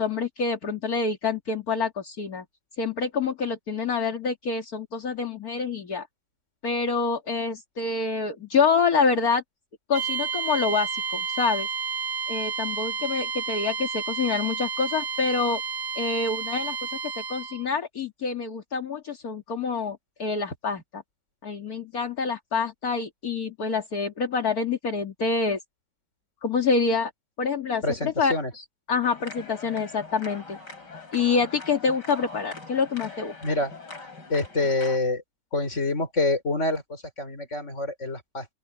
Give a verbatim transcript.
hombres que de pronto le dedican tiempo a la cocina. Siempre como que lo tienden a ver de que son cosas de mujeres y ya. Pero este, yo la verdad cocino como lo básico, ¿sabes? Eh, tampoco es que, me, que te diga que sé cocinar muchas cosas, pero eh, una de las cosas que sé cocinar y que me gusta mucho son como eh, las pastas. A mí me encantan las pastas y, y pues las sé preparar en diferentes, ¿cómo se diría? Por ejemplo, las sé preparar, Presentaciones. ajá, presentaciones exactamente. ¿Y a ti qué te gusta preparar? ¿Qué es lo que más te gusta? Mira, este, coincidimos que una de las cosas que a mí me queda mejor es las pastas.